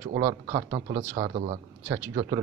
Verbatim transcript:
Onlar kartdan pulu çıxardılar, çəki götürürlər.